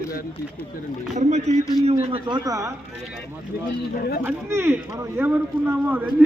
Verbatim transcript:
ధర్మ చైతన్యం ఉన్న చోట అన్ని మనం ఏమనుకున్నామో అవన్నీ